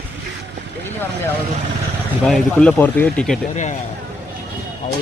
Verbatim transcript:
இதுக்குள்ளே போகிறதுக்கு டிக்கெட்டு